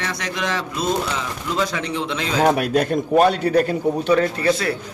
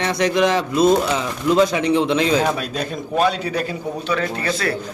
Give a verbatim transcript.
আছে একদম blue blue বা শার্টিং কবুতর নাকি ভাই? হ্যাঁ ভাই দেখেন কোয়ালিটি দেখেন কবুতরের, ঠিক আছে।